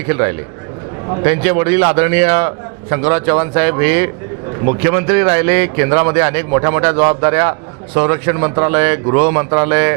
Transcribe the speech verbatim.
देखील राहिले। त्यांचे वडील आदरणीय शंकरराव चव्हाण साहेब हे मुख्यमंत्री राहिले, केंद्रामध्ये अनेक मोठ्या मोठ्या जबाबदाऱ्या, संरक्षण मंत्रालय, गृह मंत्रालय,